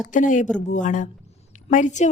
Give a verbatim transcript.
ഭക്തനായ പ്രഭുവാണ്. മരിച്ച